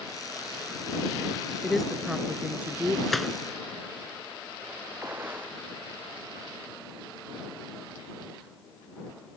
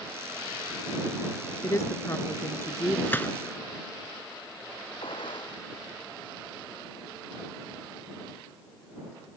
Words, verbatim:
It is the proper thing to do.